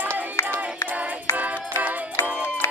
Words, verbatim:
(no speech)